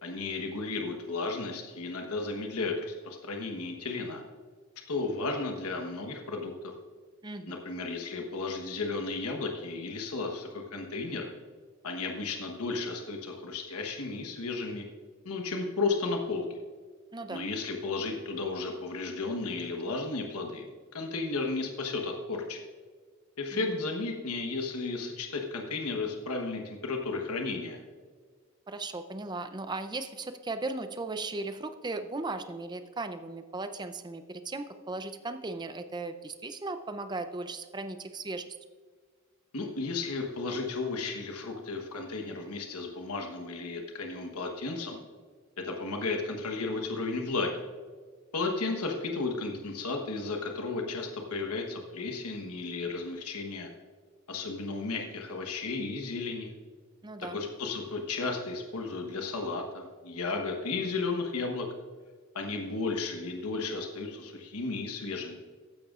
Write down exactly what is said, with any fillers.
Они регулируют влажность и иногда замедляют распространение этилена, что важно для многих продуктов. Мгм. Например, если положить зеленые яблоки или салат в такой контейнер, они обычно дольше остаются хрустящими и свежими, ну, чем просто на полке. Ну Но да. если положить туда уже поврежденные или влажные плоды, контейнер не спасет от порчи. Эффект М, заметнее, если сочетать контейнеры с правильной температурой хранения. Хорошо, поняла. Ну а если все-таки обернуть овощи или фрукты бумажными или тканевыми полотенцами перед тем, как положить в контейнер, это действительно помогает дольше сохранить их свежесть? Ну, если положить овощи или фрукты в контейнер вместе с бумажным или тканевым полотенцем, это помогает контролировать уровень влаги. Полотенца впитывают конденсат, из-за которого часто появляется плесень или размягчение, особенно у мягких овощей и зелени. Ну да. Такой способ часто используют для салата, ягод и зеленых яблок. Они больше и дольше остаются сухими и свежими.